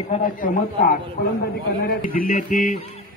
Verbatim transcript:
एखादा चमत्कार फलंदाजी करणाऱ्या जिल्ह्याचे